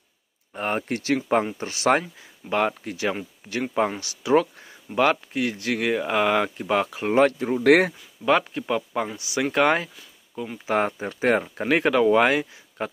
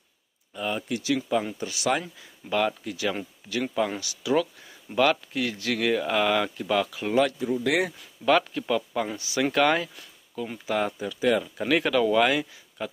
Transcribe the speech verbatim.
ki jingpang tersain bat ki jang jingpang stroke bat ki jing ki ba khloj rude bat ki papang sengkai kumta terter kani kadawai